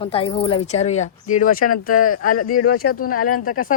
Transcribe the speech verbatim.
ताई भाऊला विचारूया, दीड वर्षानंतर आल्या दीड वर्षातून आल्यानंतर कसा